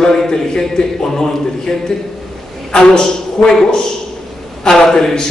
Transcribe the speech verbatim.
inteligente o no inteligente, a los juegos, a la televisión.